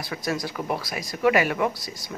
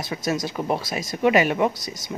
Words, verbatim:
Password चेन्जरको बक्स आइसक्यो, dialogue बक्स। यसमा